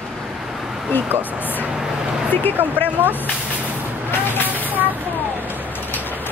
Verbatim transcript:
y cosas. Así que compremos